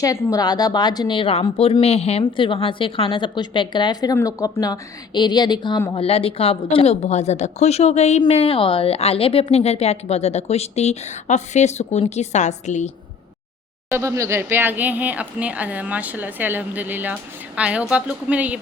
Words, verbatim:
शायद मुरादाबाद ने रामपुर में है। फिर वहाँ से खाना सब कुछ पैक कराया, फिर हम लोग को अपना एरिया दिखा, मोहल्ला दिखा। हम लोग बहुत ज़्यादा खुश हो गई मैं, और आलिया भी अपने घर पे आके बहुत ज़्यादा खुश थी और फिर सुकून की सांस ली। अब हम लोग घर पे आ गए हैं अपने, माशाल्लाह से अल्हम्दुलिल्लाह। आई होप आप लोग को मेरा ये